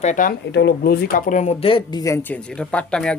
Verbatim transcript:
Pattern, এটা হলো glossy কাপড়ের মধ্যে ডিজাইন চেঞ্জ। এটা পাটটা আমি